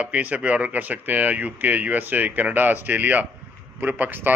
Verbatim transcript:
आप कहीं से भी ऑर्डर कर सकते हैं, यूके, यूएसए, कनाडा, ऑस्ट्रेलिया, पूरे पाकिस्तान